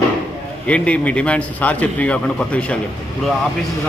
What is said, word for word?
ఏంటి మీ demands? Sir చెప్పినవి కాకుండా కొత్త విషయాలు చెప్తారు. ఇప్పుడు ఆఫీస్